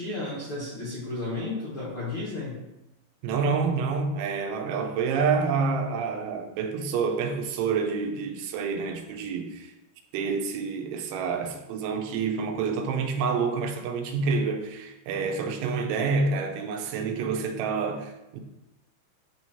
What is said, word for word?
Dia antes desse, desse cruzamento da, com a Disney? Não, não, não. É, ela, ela foi a, a, a percursora, percursora de, de, disso aí, né? Tipo, de, de ter esse, essa, essa fusão que foi uma coisa totalmente maluca, mas totalmente incrível. É, só pra te ter uma ideia, cara, tem uma cena em que você tá